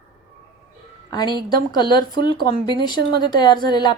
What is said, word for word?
आणि एकदम कलरफुल कॉम्बिनेशनमध्ये तयार झालेला